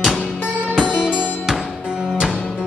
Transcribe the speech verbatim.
(no speech)